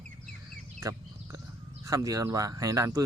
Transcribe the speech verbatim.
กับคำที่กันว่าให้ด้านปืน